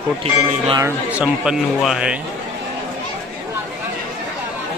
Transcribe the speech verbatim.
कोठी का निर्माण संपन्न हुआ है।